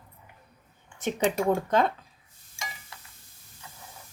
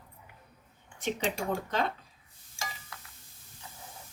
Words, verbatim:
ചിക്കട്ട് കൊടുക്കുക.